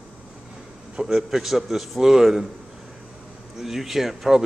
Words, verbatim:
it picks up this fluid, and you can't probably